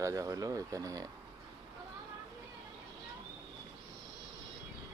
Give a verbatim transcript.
রাজা হলো এখানে